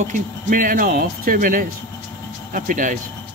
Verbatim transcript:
Minute and a half, two minutes. Happy days.